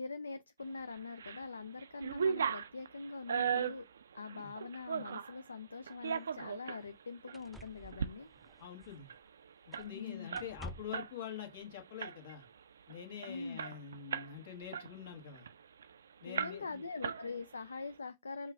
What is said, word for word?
మీరే నేర్చుకున్నారు అన్నారు కదా, అలా అందరికన్నా ప్రత్యేకంగా ఉన్నప్పుడు ఆ భావన మనసులో సంతోషం అనేది చాలా రెట్టింపుగా ఉంటుంది కదండి. ఉంటుంది ఉంటుంది అంటే అప్పటి వరకు వాళ్ళు నాకేం చెప్పలేదు కదా, నేనే అంటే నేర్చుకున్నాను కదా. నేను అదే సహాయ సహకారాలు